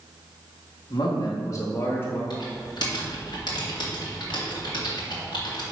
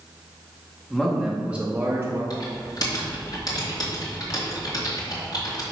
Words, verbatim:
Among them was a large well.